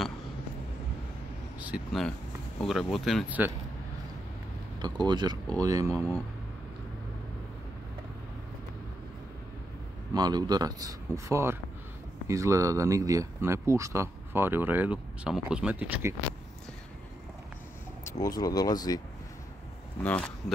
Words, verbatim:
sitne ogrebotinice. Također ovdje imamo mali udarac u far. Izgleda da nigdje ne pušta, far je u redu, samo kozmetički. Vozilo dolazi na